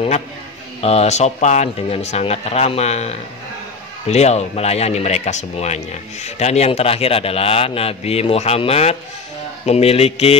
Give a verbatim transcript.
sangat uh, sopan, dengan sangat ramah. Beliau melayani mereka semuanya. Dan yang terakhir adalah Nabi Muhammad memiliki